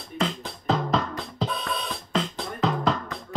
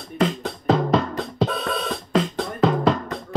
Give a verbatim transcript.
(no speech)